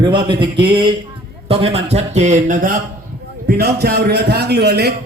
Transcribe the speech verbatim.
หรือว่าเมื่อกี้ต้องให้มันชัดเจนนะครับพี่น้องชาวเรือทางเรือเล็ก